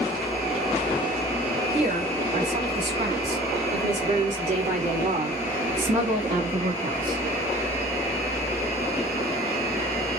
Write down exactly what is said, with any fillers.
Here are some of the scraps of Miss Rowe's day-by-day log, smuggled out of the workhouse.